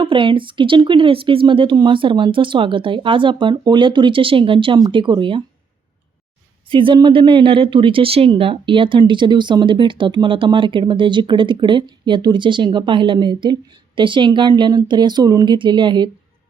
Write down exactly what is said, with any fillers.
Friends, kitchen queen रेसिपीजमध्ये तुम्हा सर्वांचं स्वागत आहे। आज आपण ओल्या तुरीच्या शेंगांची आमटी करूया। सीझनमध्ये मिळणारे तुरीचे शेंगा या थंडीच्या दिवसामध्ये भेटतात। तुम्हाला आता मार्केटमध्ये जिकडे तिकडे या तुरीच्या शेंगा पाहायला मिळतील। त्या शेंगा आणल्यानंतर या सोलून घेतलेल्या आहेत